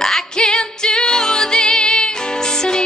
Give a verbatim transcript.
I can't do this.